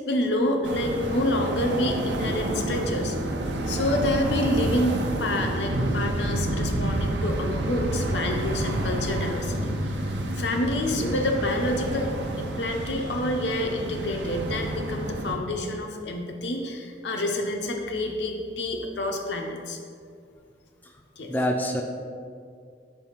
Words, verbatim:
will low, like no longer be inherent structures. So there will be living pa- like partners responding to our moods, values, and culture diversity. Families with a biological implantary or A I integrated that become the foundation of empathy, uh, resilience, and creativity across planets. Yes. That's